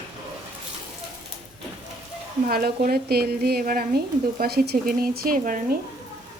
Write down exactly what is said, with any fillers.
ভালো করে তেল দিয়ে এবার আমি দুপাশই ছেঁকে নিয়েছি। এবার আমি